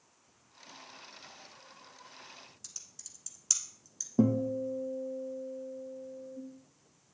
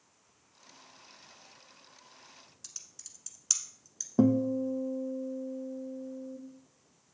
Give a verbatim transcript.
(no speech)